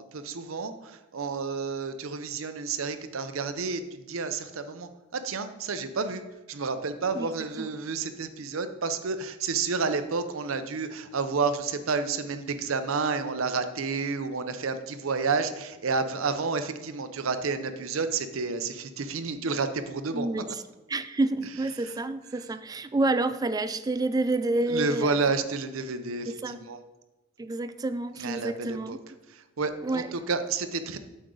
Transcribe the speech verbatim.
peu souvent, on, euh, tu revisionnes une série que tu as regardée et tu te dis à un certain moment, ah tiens, ça j'ai pas vu, je me rappelle pas avoir vu, vu cet épisode parce que c'est sûr à l'époque on a dû avoir, je sais pas, une semaine d'examen et on l'a raté ou on a fait un petit voyage et av avant effectivement tu ratais un épisode, c'était c'était fini, tu le ratais pour de bon. Oui, ouais, c'est ça, c'est ça. Ou alors fallait acheter les D V D. Le, voilà, acheter les D V D, c'est ça, effectivement. exactement, À la belle exactement. époque. Ouais, en Ouais. tout cas, c'était très